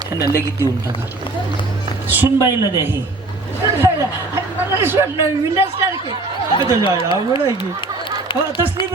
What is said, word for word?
त्यांना लगेच देऊन टाका. सुनबाईला द्या. हे तसली